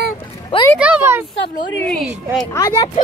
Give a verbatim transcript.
What are you doing? Stop loading. Right.